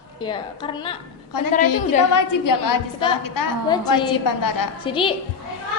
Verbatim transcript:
Ya, karena karena itu udah wajib ya Kak, di sekolah kita wajib. wajib antara. Jadi